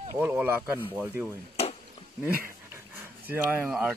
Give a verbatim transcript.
all olakan bol tiu ni siya yung art